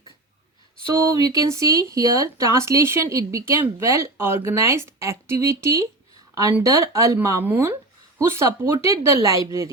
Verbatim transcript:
So you can see here translation, it became well organized activity under Al Mamun, who supported the library.